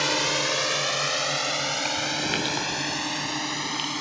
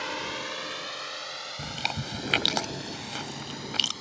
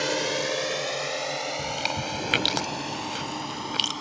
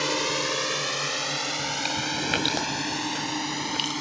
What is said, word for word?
(no speech)